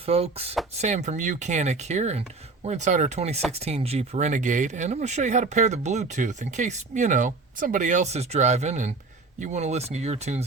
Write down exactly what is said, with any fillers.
Folks, Sam from Ucanic here, and we're inside our twenty sixteen Jeep Renegade, and I'm going to show you how to pair the Bluetooth in case, you know, somebody else is driving and you want to listen to your tunes